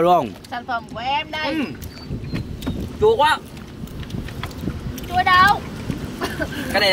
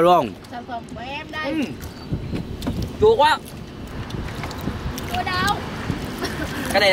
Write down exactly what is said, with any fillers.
Luôn. Sản phẩm của em đây. Ừ. Chua quá. Chua đâu? Cái này